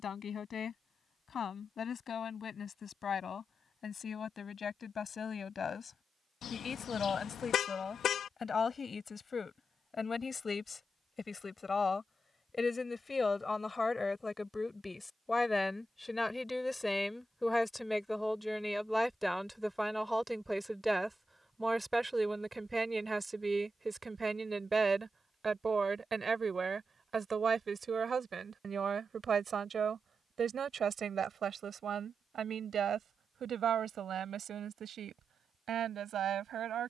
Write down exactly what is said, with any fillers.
Don Quixote. "Come, let us go and witness this bridal, and see what the rejected Basilio does. He eats little and sleeps little, and all he eats is fruit, and when he sleeps, if he sleeps at all, it is in the field on the hard earth like a brute beast. Why then should not he do the same, who has to make the whole journey of life down to the final halting place of death, more especially when the companion has to be his companion in bed, at board, and everywhere, as the wife is to her husband?" "Señor," replied Sancho, "there's no trusting that fleshless one, I mean death, who devours the lamb as soon as the sheep, and, as I have heard our